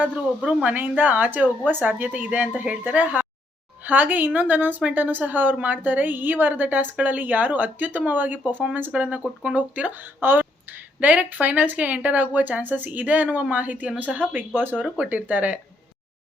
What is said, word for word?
ಯಾರಾದರೂ ಒಬ್ಬರು ಮನೆಯಿಂದ ಆಚೆ ಹೋಗುವ ಸಾಧ್ಯತೆ ಇದೆ ಅಂತ ಹೇಳ್ತಾರೆ. ಹಾಗೆ ಇನ್ನೊಂದು ಅನೌನ್ಸ್ಮೆಂಟ್ ಅನ್ನು ಸಹ ಅವ್ರು ಮಾಡ್ತಾರೆ. ಈ ವಾರದ ಟಾಸ್ಕ್ಗಳಲ್ಲಿ ಯಾರು ಅತ್ಯುತ್ತಮವಾಗಿ ಪರ್ಫಾರ್ಮೆನ್ಸ್ಗಳನ್ನು ಕೊಟ್ಕೊಂಡು ಹೋಗ್ತಿರೋ ಅವರು ಡೈರೆಕ್ಟ್ ಫೈನಲ್ಸ್ಗೆ ಎಂಟರ್ ಆಗುವ ಚಾನ್ಸಸ್ ಇದೆ ಅನ್ನುವ ಮಾಹಿತಿಯನ್ನು ಸಹ ಬಿಗ್ ಬಾಸ್ ಅವರು ಕೊಟ್ಟಿರ್ತಾರೆ.